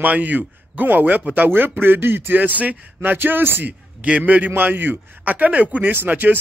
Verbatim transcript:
Man U gunwa we pụta we predict esi na Chelsea ga-emeri Man U aka na-ekwu na isi na Chelsea